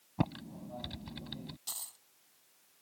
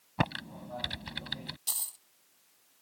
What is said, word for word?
(no speech)